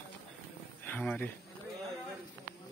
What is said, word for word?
हमारे